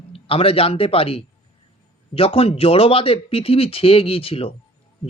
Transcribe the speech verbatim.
আমরা জানতে পারি যখন জড়বাদে পৃথিবী ছেয়ে গিয়েছিল,